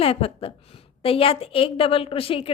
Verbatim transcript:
आहे फक्त. तर यात एक डबल क्रोशे इकडे